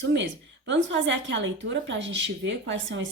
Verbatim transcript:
Isso mesmo. Vamos fazer aqui a leitura para a gente ver quais são esses